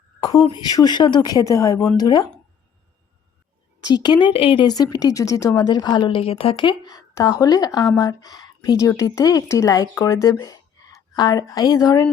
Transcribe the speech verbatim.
খুবই সুস্বাদু খেতে হয় বন্ধুরা। চিকেনের এই রেসিপিটি যদি তোমাদের ভালো লেগে থাকে তাহলে আমার ভিডিওটিতে একটি লাইক করে দেবে। আর এই ধরনের